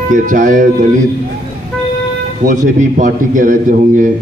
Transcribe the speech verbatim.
कि चाहे दलित कोई से भी पार्टी के रहते होंगे,